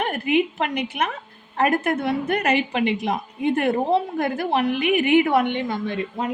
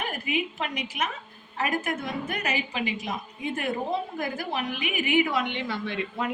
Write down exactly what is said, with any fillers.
Read பண்ணிக்கலாம், அடுத்தது வந்து ரைட் பண்ணிக்கலாம். இது ரோம்ங்கிறது only read only memory. One